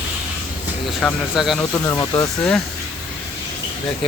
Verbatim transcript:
এই যে সামনের চাকা নতুনের মতো আছে দেখে